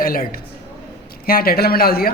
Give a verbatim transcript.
alert, यहाँ title में डाल दिया